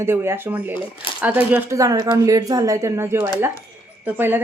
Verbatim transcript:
देऊया असे म्हणलेले. आता जस्ट जाणार कारण लेट झालाय त्यांना जेवायला. तर पहिला